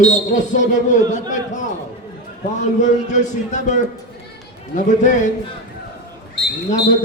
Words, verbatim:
Crossover move, that by foul. Foul wearing jersey number number ten. Number